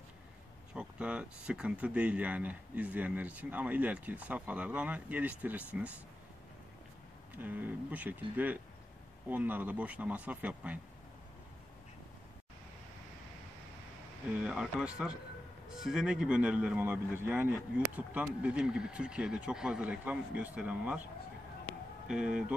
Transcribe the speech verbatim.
Çok da sıkıntı değil yani izleyenler için. Ama ileriki safhalarda onu geliştirirsiniz. Ee, bu şekilde onlara da boşuna masraf yapmayın. Ee, arkadaşlar size ne gibi önerilerim olabilir? Yani YouTube'dan dediğim gibi Türkiye'de çok fazla reklam gösteren var. Ee,